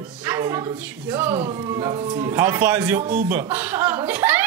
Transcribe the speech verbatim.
How far is your Uber?